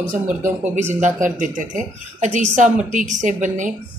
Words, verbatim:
उनसे मुर्दों को भी ज़िंदा कर देते थे। हदीसा मिट्टी से बने